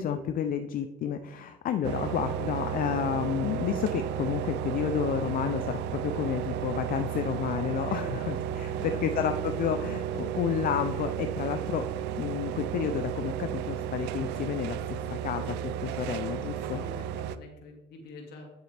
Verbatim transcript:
sono più che legittime. Allora guarda, ehm, visto che comunque il periodo romano sarà proprio come tipo vacanze romane, no, perché sarà proprio un lampo e tra l'altro in quel periodo, da come ho capito, starete insieme nella stessa casa, tu e tua sorella, giusto? È incredibile, già